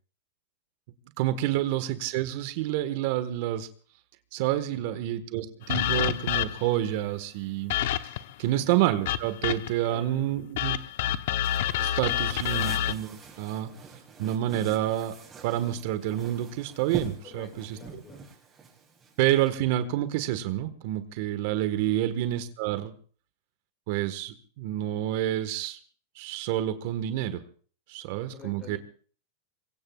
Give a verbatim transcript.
Como que lo los excesos y la y las las, ¿sabes? Y la y todo este tipo de como joyas y que no está mal, o sea, te te dan un un estatus y un como una una manera para mostrarte al mundo que está bien, o sea, pues está pero al final como que es eso, ¿no? Como que la alegría y el bienestar, pues, no es solo con dinero, ¿sabes? Como Correcto. que